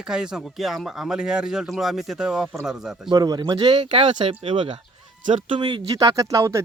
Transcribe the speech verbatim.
काही सांगू की आम्हाला ह्या रिझल्टमुळे आम्ही तिथं वापरणार जात. बरोबर आहे. म्हणजे काय साहेब हे बघा, जर तुम्ही जी ताकद लावताय